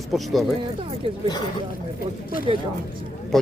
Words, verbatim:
Pocztowy? Nie, takie zwykłe. Po dziewięć.